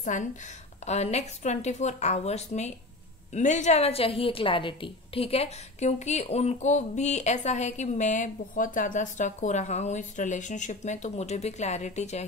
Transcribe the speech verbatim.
सन next twenty four hours में मिल जाना चाहिए क्लैरिटी, ठीक है, क्योंकि उनको भी ऐसा है कि मैं बहुत ज्यादा स्टक हो रहा हूँ इस रिलेशनशिप में, तो मुझे भी क्लैरिटी चाहिए।